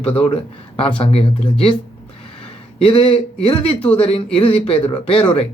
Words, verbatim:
இப்பதோடு நான் சங்கேகத்தில் ஜீஸ். இது இறுதி தூதரின் இறுதி பேருரை பேருரை